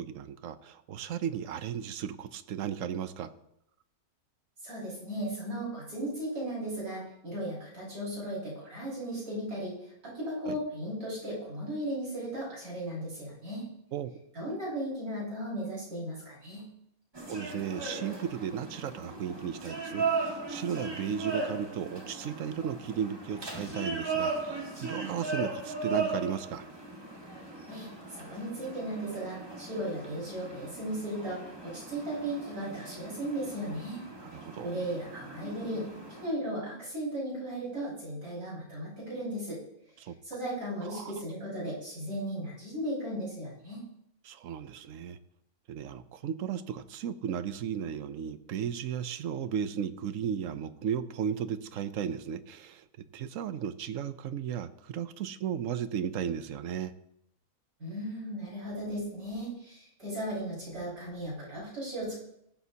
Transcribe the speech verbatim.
時なんか、おしゃれにアレンジするコツって何かありますか？はい。おそうですね。シンプルでナチュラルな雰囲気にしたいですね。白やベージュの髪と落ち着いた色の切り抜きを使いたいんですが、色合わせのコツって何かありますか？なるほど。グレーや淡いグリーン、木の色をアクセントに加えると全体がまとまってくるんです。そっ素材感も意識すか。ることで自然に馴染んでいくんですよね。そうなんですね。でね、あの、コントラストが強くなりすぎないように、ベージュや白をベースにグリーンや木目をポイントで使いたいんですね。で、手触りの違う紙やクラフト紙も混ぜてみたいんですよね。うーん、なるほどですね。手触りの違う紙やクラフト紙を